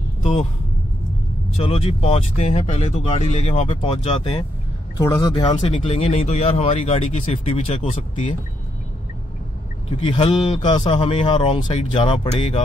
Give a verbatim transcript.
तो चलो जी पहुंचते हैं, पहले तो गाड़ी लेके वहां पे पहुंच जाते हैं। थोड़ा सा ध्यान से निकलेंगे, नहीं तो यार हमारी गाड़ी की सेफ्टी भी चेक हो सकती है, क्योंकि हल्का सा हमें यहाँ रॉन्ग साइड जाना पड़ेगा।